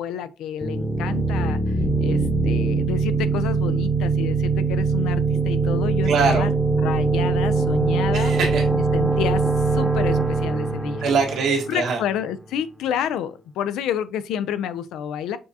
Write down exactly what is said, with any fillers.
abuela que le encanta, este, decirte cosas bonitas y decirte que eres un artista y todo, yo estaba Claro. rayada, soñada, me sentía superespecial ese día. Te la creíste, ajá. Recuerdo sí, claro, por eso yo creo que siempre me ha gustado bailar.